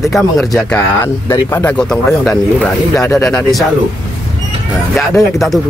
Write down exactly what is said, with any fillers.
Ketika mengerjakan daripada gotong royong dan iuran, ini udah ada dana desa lu. Nah, nggak ada yang kita tutup.